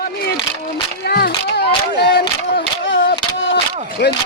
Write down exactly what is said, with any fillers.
তুমি